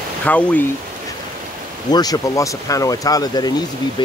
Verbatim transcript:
how we worship Allah subhanahu wa ta'ala, that it needs to be based